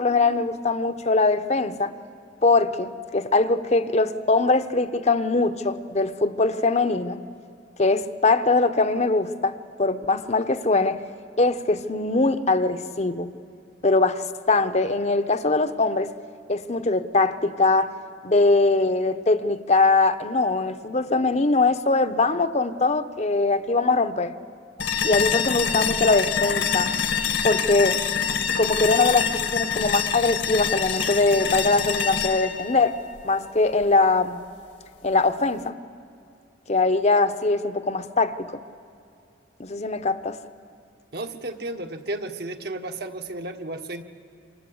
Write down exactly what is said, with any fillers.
Por lo general me gusta mucho la defensa porque es algo que los hombres critican mucho del fútbol femenino, que es parte de lo que a mí me gusta, por más mal que suene, es que es muy agresivo, pero bastante. En el caso de los hombres es mucho de táctica, de, de técnica. No, en el fútbol femenino eso es vamos con todo, que aquí vamos a romper. Y a mí me gusta mucho la defensa, porque como que era una de las posiciones como más agresivas al momento de, valga la redundancia, de defender, más que en la, en la ofensa, que ahí ya sí es un poco más táctico. No sé si me captas. No, sí te entiendo, te entiendo. Si de hecho me pasa algo similar, igual soy